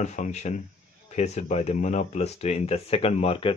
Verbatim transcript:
function faced by the monopolist in the second market